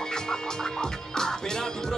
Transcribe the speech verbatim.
Penalti pro